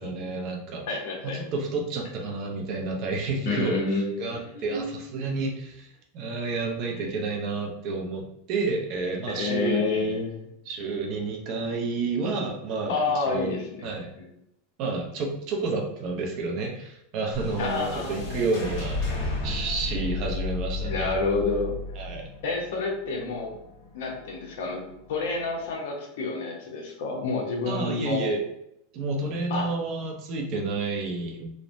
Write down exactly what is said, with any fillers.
よね、なんか、ま、ちょっはいはいはい。と太っちゃったかなみたいなタイミうングがあって、あ、ーん。さすがに、ああ、やんないといけないなって思って、ええ、ま、週にええ。週ににかいは、まあ、一ああ、いいで応、すね。はい。まあ、ちょちょこざっぷなんですけどね、あの、ちょっと行くようにはし始めましたね。なるほど。はい。え、それってもう、なんて言うんですか、あの、トレーナーさんがつくようなやつですか？もう自ああ、分いえいえ、のもうトレーナーあ。はついてない